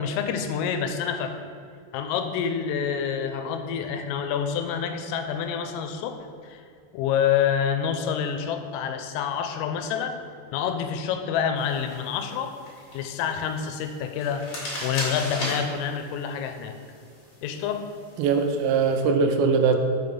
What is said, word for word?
مش فاكر اسمه ايه بس انا فاكر. هنقضي ال- هنقضي احنا لو وصلنا هناك الساعه تمانية مثلا الصبح، ونوصل الشط على الساعه عشرة مثلا، نقضي في الشط بقى يا معلم من عشرة للساعه خمسة ستة كده، ونتغدى هناك ونعمل كل حاجه هناك. قشطه. يا باشا فل الفل ده.